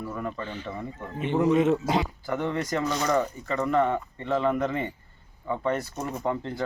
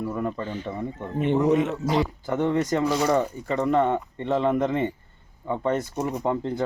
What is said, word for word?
రుణపడి ఉంటామని కోరుకుంటున్నాను. చదువు విషయంలో కూడా ఇక్కడ ఉన్న పిల్లలందరినీ పై స్కూల్కు పంపించడం